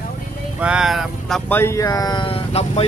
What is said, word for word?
và đầm bi đầm bi